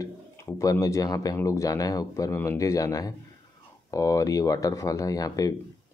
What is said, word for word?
ऊपर में जहाँ पे हम लोग जाना है, ऊपर में मंदिर जाना है। और ये वाटरफॉल है, यहाँ पे